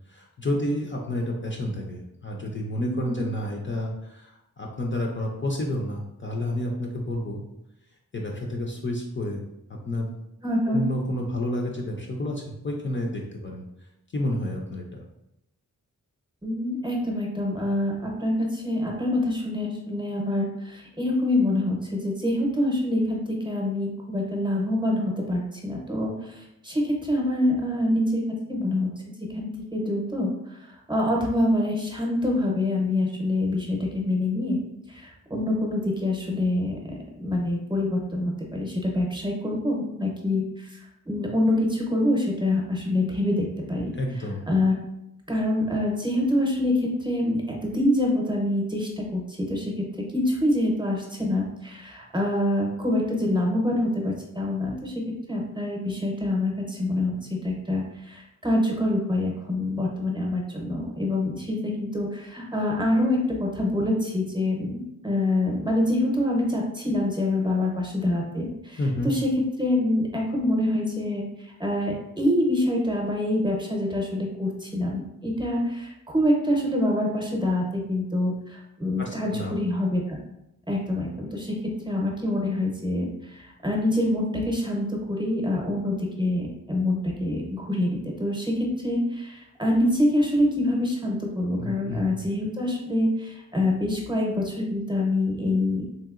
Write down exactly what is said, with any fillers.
যদি আপনার এটা প্যাশন থাকে, আর যদি মনে করেন যে না এটা আপনার দ্বারা করা পসিবল না, তাহলে আমি আপনাকে বলব এই ব্যবসা থেকে সুইচ করে আপনার হুম, হুম। অন্য কোনো ভালো লাগা যে ব্যবসাগুলো আছে ওইখানে দেখতে পারেন। কি মনে হয় আপনার এটা? উম একদম, একদম। আ আপনার কাছে আপনার কথা শুনে আসলে আমার এরকমই মনে হচ্ছে যে, যেহেতু আসলে এখান থেকে আমি খুব একটা লাভবান হতে পারছি না। তো সেক্ষেত্রে আমার আ নিজের কাছেই মনে হচ্ছে যে এখান থেকে দ্রুত অ অথবা মানে শান্তভাবে আমি আসলে বিষয়টাকে মেনে নিয়ে অন্য কোনো দিকে আসলে মানে পরিবর্তন হতে পারি। সেটা ব্যবসায় করব নাকি উম অন্য কিছু করব সেটা আসলে ভেবে দেখতে পারি। একদম। আ কারণ আ যেহেতু আসলে এক্ষেত্রে এতদিন যাবৎ আমি চেষ্টা করছি, তো সেক্ষেত্রে কিছুই যেহেতু আসছে না, আ খুব একটা যে লাভবান হতে পারছি তাও না। তো সেক্ষেত্রে আপনার বিষয়টা আমার কাছে মনে হচ্ছে এটা একটা কার্যকর উপায় এখন বর্তমানে আমার জন্য। এবং সেটা কিন্তু আ আরো একটা কথা বলেছি যে, আ মানে যেহেতু আমি চাচ্ছিলাম যে আমার বাবার পাশে দাঁড়াতে। হু, হু। তো সেক্ষেত্রে উম এখন মনে হয় যে আ এই বিষয়টা বা এই ব্যবসা যেটা আসলে করছিলাম, এটা খুব একটা আসলে বাবার পাশে দাঁড়াতে কিন্তু উম পারছেন না। কার্যকরী হবে না। একদম, একদম। তো সেক্ষেত্রে আমাকে মনে হয় যে আ নিজের মনটাকে শান্ত করেই আ অন্যদিকে আ মনটাকে ঘুরিয়ে নিতে। তো সেক্ষেত্রে আ নিজেকে আসলে কিভাবে শান্ত করব? হুম, কারণ হুম। আ যেহেতু আসলে আ বেশ কয়েক বছর কিন্তু আমি এই